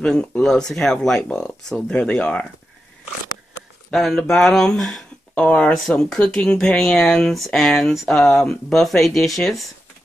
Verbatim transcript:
loves to have light bulbs, so there they are. Down in the bottom are some cooking pans and um, buffet dishes.